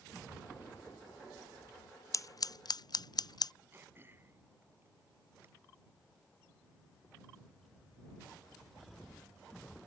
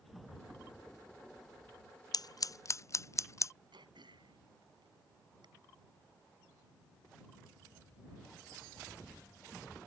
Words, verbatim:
(no speech)